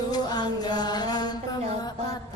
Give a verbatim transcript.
anggaran pendapatan.